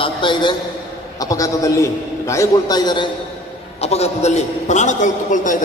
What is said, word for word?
ಆಗ್ತಾ ಇದೆ. ಅಪಘಾತದಲ್ಲಿ ಗಾಯಗೊಳ್ತಾ ಇದ್ದಾರೆ, ಅಪಘಾತದಲ್ಲಿ ಪ್ರಾಣ ಕಳೆದುಕೊಳ್ತಾ ಇದ್ದಾರೆ.